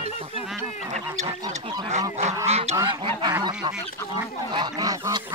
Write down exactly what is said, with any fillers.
(no speech)